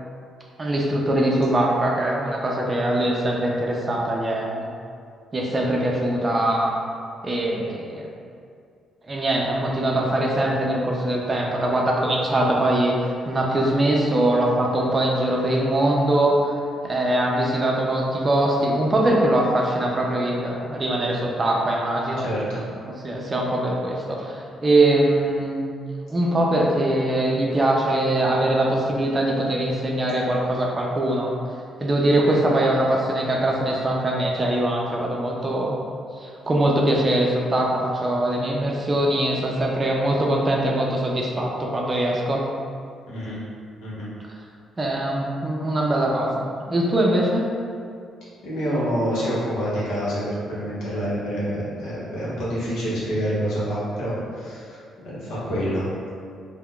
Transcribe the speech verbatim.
l'istruttore di suo papà, che è una cosa che a lui è sempre interessata, gli è, gli è sempre piaciuta e, e niente, ha continuato a fare sempre nel corso del tempo. Da quando ha cominciato poi non ha più smesso, l'ha fatto un po' in giro per il mondo, eh, ha visitato molti posti, un po' perché lo affascina proprio il rimanere sott'acqua, immagino. Certo. Sì, sia un po' per questo. E, un po' perché gli piace avere la possibilità di poter insegnare qualcosa a qualcuno, e devo dire questa poi è una passione che ha trasmesso anche a me, cioè io anche vado molto, con molto piacere sott'acqua, faccio le mie immersioni e sono sempre molto contento e molto soddisfatto quando riesco. Mm-hmm. È una bella cosa. Il tuo invece? Il mio si occupa di case, per metterla in breve, è, è un po' difficile spiegare cosa fa, però eh, fa quello.